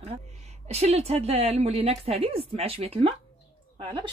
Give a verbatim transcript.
شللت هاد المولينكس هادي وزدت مع شويه الماء فوالا باش